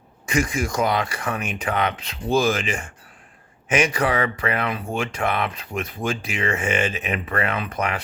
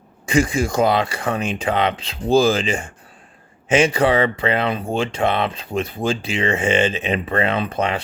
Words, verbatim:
cuckoo clock hunting tops, wood, hand-carved brown wood tops with wood deer head and brown plastic.